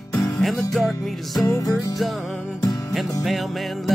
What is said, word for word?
and the dark meat is overdone, and the mailman